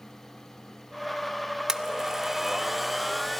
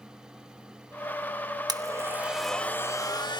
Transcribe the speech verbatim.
(no speech)